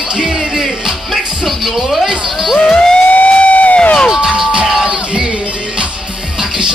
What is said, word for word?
Get it, make some noise. Woo!